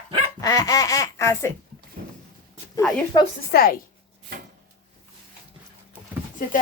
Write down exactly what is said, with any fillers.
Uh, uh, uh, as it, uh, you're supposed to say.